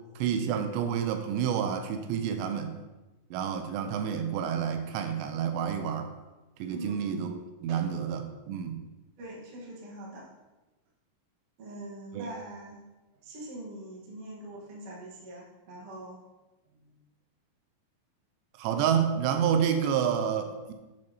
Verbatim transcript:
可以向周围的朋友啊去推荐他们，然后让他们也过来来看一看，来玩一玩，这个经历都难得的。嗯，对，确实挺好的。嗯，对，那谢谢你今天给我分享这些，然后好的。然后这个